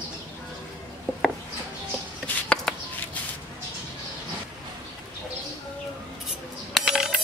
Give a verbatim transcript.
(no speech)